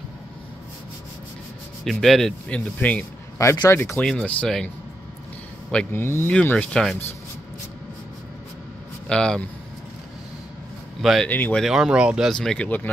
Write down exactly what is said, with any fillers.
embedded in the paint. I've tried to clean this thing like numerous times. Um, but anyway, the Armor All does make it look nice.